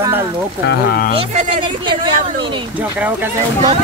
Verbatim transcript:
Anda loco. Ese es el diablo. Yo creo que ese es un